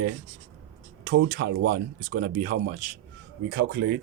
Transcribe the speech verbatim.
Total one is going to be how much? We calculate